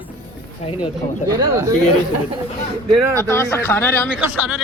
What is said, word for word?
काही नाही होत. खाणारे आम्ही कसं खाणार